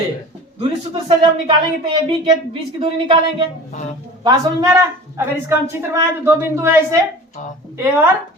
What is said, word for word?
दूरी सूत्र से जब निकालेंगे तो ए बी के बीच की दूरी निकालेंगे। बात समझ में आ रहा है? अगर इसका हम चित्र बनाए तो दो बिंदु है ऐसे ए और